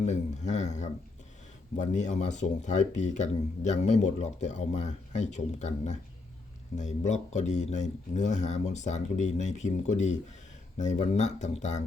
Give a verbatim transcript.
หนึ่งห้าครับวันนี้เอามาส่งท้ายปีกันยังไม่หมดหรอกแต่เอามาให้ชมกันนะในบล็อกก็ดีในเนื้อหามวลสารก็ดีในพิมพ์ก็ดีในวรรณะต่าง